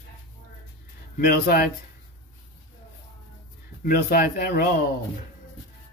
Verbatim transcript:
Middle sides. Middle sides and roll.